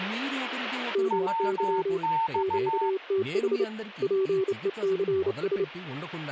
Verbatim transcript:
మీరు ఒకరితో ఒకరు మాట్లాడుకోకపోయినట్టయితే, నేను మీ అందరికి ఈ చికిత్స అసలు మొదలుపెట్టి ఉండకుండా.